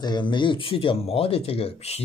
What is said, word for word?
这个没有去掉毛的这个皮。